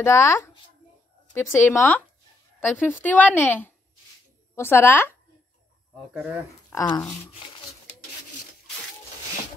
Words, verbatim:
Dah, Pepsi imo, tag fifty one eh. Usara? Okay. Ah.